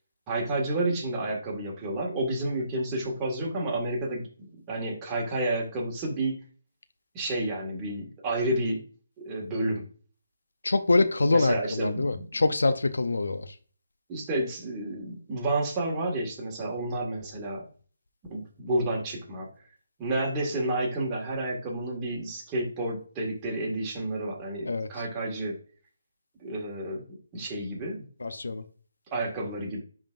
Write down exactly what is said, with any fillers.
Kaykaycılar için de ayakkabı yapıyorlar. O bizim ülkemizde çok fazla yok ama Amerika'da hani kaykay ayakkabısı bir şey, yani bir ayrı bir e, bölüm. Çok böyle kalın Mesela işte ayakkabılar değil mi? Çok sert ve kalın oluyorlar. işte e, Vans'lar var ya, işte mesela onlar mesela buradan çıkma. Neredeyse Nike'ın da her ayakkabının bir skateboard dedikleri edition'ları var. Hani Evet. kaykaycı e, şey gibi, Versiyonu. ayakkabıları gibi.